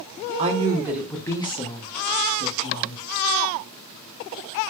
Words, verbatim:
I knew that it would be so, said Tom.